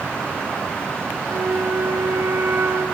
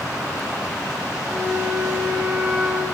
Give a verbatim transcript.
(no speech)